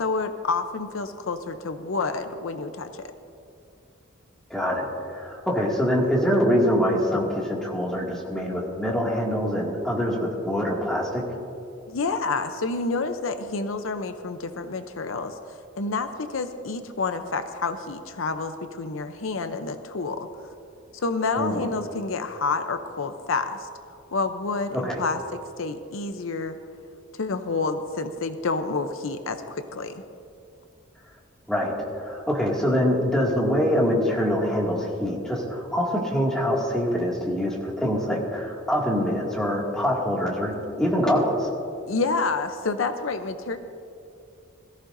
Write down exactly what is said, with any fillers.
so it often feels closer to wood when you touch it. Got it. Okay, so then is there a reason why some kitchen tools are just made with metal handles and others with wood or plastic? Yeah, so you notice that handles are made from different materials, and that's because each one affects how heat travels between your hand and the tool. So metal mm. handles can get hot or cold fast, while wood okay. and plastic stay easier to hold since they don't move heat as quickly. Right. Okay, so then does the way a material handles heat just also change how safe it is to use for things like oven mitts or pot holders or even goggles? Yeah, so that's right. Material